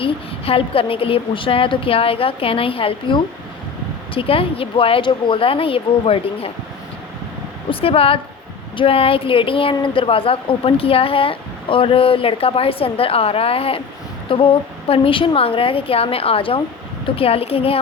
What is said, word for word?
Help करने के लिए पूछ रहा है तो क्या आएगा, कैन आई हेल्प यू। ठीक है, ये बॉय जो बोल रहा है ना, ये वो वर्डिंग है। उसके बाद जो है एक लेडी है, ने दरवाज़ा ओपन किया है और लड़का बाहर से अंदर आ रहा है, तो वो परमिशन मांग रहा है कि क्या मैं आ जाऊँ। तो क्या लिखेंगे हम,